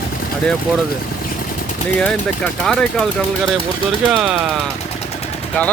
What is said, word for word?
அப்படியே போகிறது. நீங்கள் இந்த க காரைக்கால் கடற்கரையை பொறுத்த வரைக்கும்